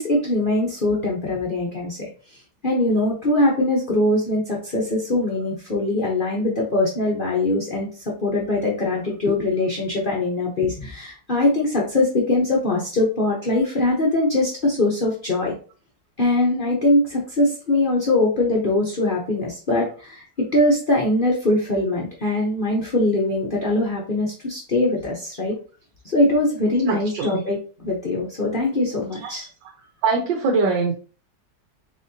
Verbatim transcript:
it remains so temporary, I can say. And you know, true happiness grows when success is so meaningfully aligned with the personal values and supported by the gratitude, relationship, and inner peace. I think success becomes a positive part life rather than just a source of joy. And I think success may also open the doors to happiness, but it is the inner fulfillment and mindful living that allow happiness to stay with us, right? So it was a very That's nice true. topic with you. So thank you so much. Thank you for your